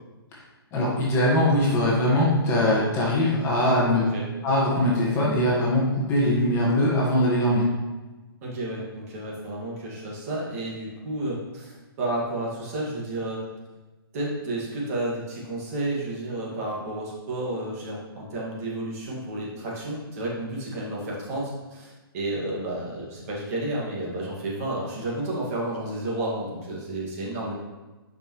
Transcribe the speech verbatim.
Alors idéalement, oui, il faudrait vraiment que tu arrives à ne OK. pas reprendre le téléphone et à vraiment couper les lumières bleues avant d'aller dormir. OK, ouais, donc heu, ouais, faut vraiment que je fasse ça et du coup, heu, par rapport à tout ça, je veux dire, heu, peut-être est-ce que tu as des petits conseils, je veux dire, heu, par rapport au sport, heu, je veux dire en termes d'évolution pour les tractions? C'est vrai que mon but, c'est quand même d'en faire trente et heu, bah, c'est pas que je galère mais heu, bah, j'en fais vingt. Alors je suis déjà content d'en faire vingt, j'en faisais zéro avant donc heu, c'est c'est énorme.